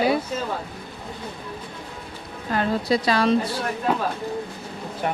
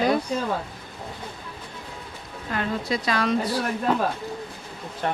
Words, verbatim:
আর হচ্ছে চাঁদ